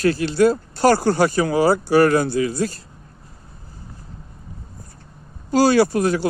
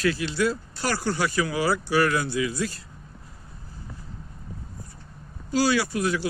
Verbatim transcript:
şekilde parkur hakemi olarak görevlendirildik. Bu yapılacak